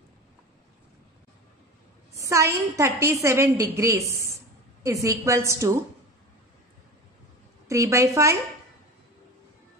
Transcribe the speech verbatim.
Sin thirty-seven degrees is equals to three by five